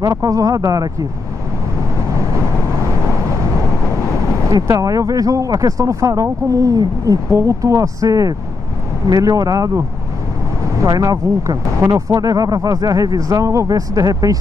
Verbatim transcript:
Agora por causa do radar aqui. Então, aí eu vejo a questão do farol como um, um ponto a ser melhorado aí na Vulcan. Quando eu for levar para fazer a revisão, eu vou ver se de repente